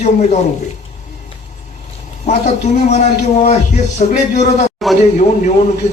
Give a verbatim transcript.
उमेदवार उभे. आता तुम्ही म्हणाल की बाबा हे सगळे विरोधामध्ये घेऊन निवडणुकीत